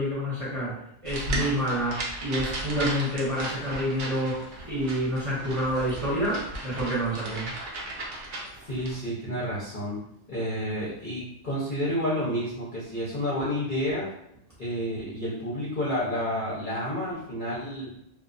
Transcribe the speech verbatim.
que van a sacar es muy mala y es puramente para sacar dinero y no se han currado la historia, mejor que no lo saquen. Sí, sí, tienes razón. Eh, y considero igual lo mismo, que si es una buena idea eh, y el público la, la, la ama, al final